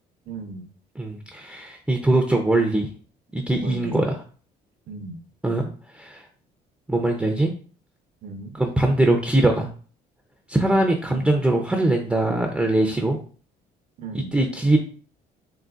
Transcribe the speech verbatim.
음, 음, 이 도덕적 원리, 이게 이인 원리. 거야. 음, 어? 뭔 말인지 알지? 음, 그럼 반대로 기러가. 사람이 감정적으로 화를 낸다를 예시로 음, 이때 기립